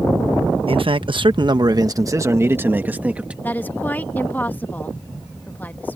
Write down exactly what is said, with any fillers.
In fact, a certain number of instances are needed to make us think of... That is quite impossible, replied the